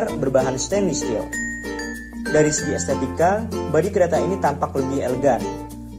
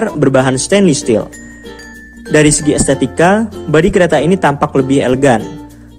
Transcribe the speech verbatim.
berbahan stainless steel. Dari segi estetika, bodi kereta ini tampak lebih elegan.